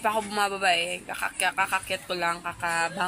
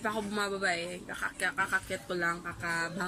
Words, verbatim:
Pa ako bumababa eh. Kakak kakakit ko lang, kakabang.